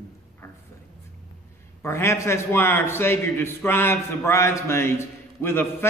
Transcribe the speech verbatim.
our faith. Perhaps that's why our Savior describes the bridesmaids with a